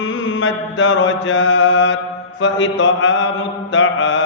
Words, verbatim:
الدرجات فإطعام الطعام